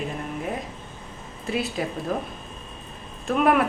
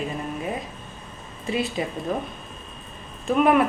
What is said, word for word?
ಈಗ ನನಗೆ ತ್ರೀ ಸ್ಟೆಪ್ದು ತುಂಬ